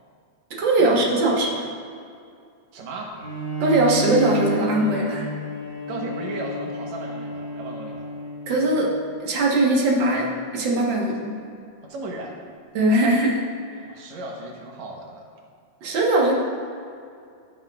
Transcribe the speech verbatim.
高铁要十个小时，什么？高铁要十个小时才能安徽来。高铁不是一个小时跑三百公里吗？两百公里吗？可是差距一千八，一千八百公里。哦，这么远？对，十个小时也挺好的。十个小时